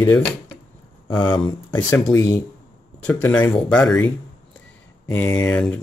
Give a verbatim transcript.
Um, I simply took the nine volt battery and